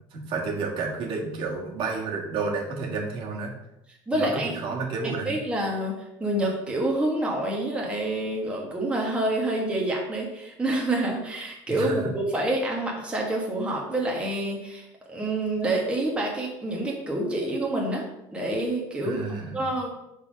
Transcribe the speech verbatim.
Phải tìm hiểu cả quy định, kiểu, bay và đ đồ đạc có thể đem theo nữa. Với Nó lại cực kỳ An khó về cái vụ An đấy. biết là người Nhật, kiểu, hướng nội với lại, gọi, cũng là hơi hơi dè dặt đi, nên là, kiểu, mình cũng phải ăn mặc sao cho phù hợp với lại, ừm, để ý ba cái những cái cử chỉ của mình á, để, kiểu, không Ừm. có